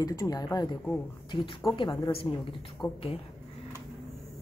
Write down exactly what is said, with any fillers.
얘도 좀 얇아야 되고 되게 두껍게 만들었으면 여기도 두껍게